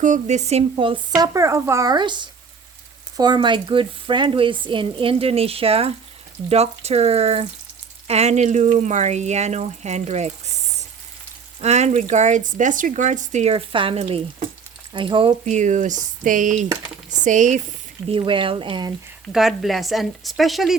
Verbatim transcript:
cook this simple supper of ours for my good friend who is in Indonesia, Doctor Anilu Mariano Hendricks. And regards, best regards to your family. I hope you stay safe, be well, and God bless. And especially